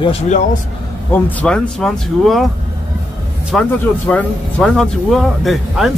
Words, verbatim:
Ja, schon wieder aus. Um zweiundzwanzig Uhr, zweiundzwanzig Uhr, zweiundzwanzig Uhr, ne,